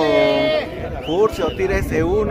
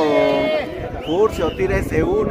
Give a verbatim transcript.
Furcio, tira ese uno.